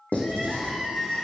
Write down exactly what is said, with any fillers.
(no speech)